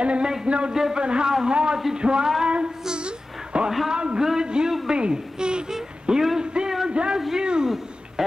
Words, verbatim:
And it makes no difference how hard you try or how good you be. You still just you.